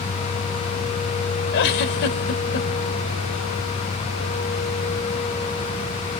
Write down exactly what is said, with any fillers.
(no speech)